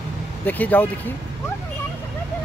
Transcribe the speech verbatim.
देखिए जाओ देखिए।